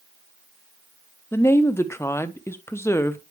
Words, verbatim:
The name of the tribe is preserved